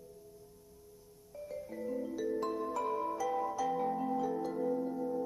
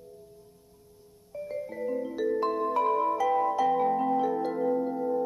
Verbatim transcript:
(no speech)